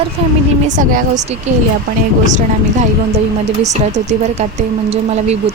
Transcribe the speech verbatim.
तर फॅमिली मी सगळ्या गोष्टी केल्या, पण एक गोष्ट ना मी घाई गोंधळीमध्ये विसरत होती बरं का, ते म्हणजे मला विभूती